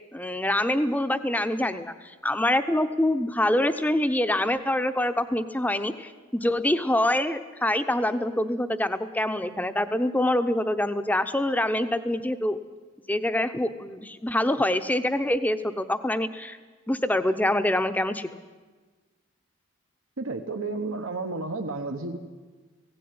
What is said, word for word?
Ramen বলবা কিনা আমি জানি না। আমার এখনো খুব ভালো রেস্টুরেন্টে গিয়ে রামেন অর্ডার করার কখনো ইচ্ছা হয়নি। যদি হয় খাই, তাহলে আমি তোমাকে অভিজ্ঞতা জানাবো কেমন এখানে। তারপর আমি তোমার অভিজ্ঞতা জানবো যে আসল রামেনটা তুমি যেহেতু যে জায়গায় ভালো হয় সেই জায়গা থেকে খেয়েছো, তো তখন আমি বুঝতে পারবো যে আমাদের রামেন কেমন ছিল। সেটাই। তবে আমার আমার মনে হয় বাংলাদেশি